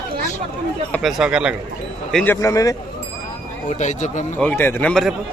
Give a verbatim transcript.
సౌకర్యం ఏం చెప్పినా మీది ఒకటి ఐదు చెప్పాము ఒకటి ఐదు నెంబర్ చెప్పు